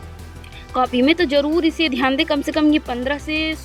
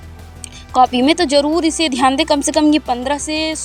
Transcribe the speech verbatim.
copy में तो ज़रूर इसे ध्यान दें, कम से कम ये पंद्रह से